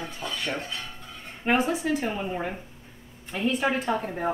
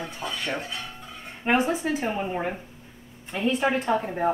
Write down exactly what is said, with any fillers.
talk show. And I was listening to him one morning, and he started talking about